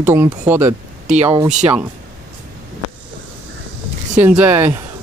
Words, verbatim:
东坡的雕像。现在